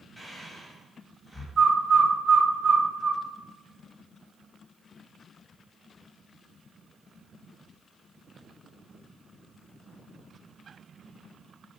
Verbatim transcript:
(no speech)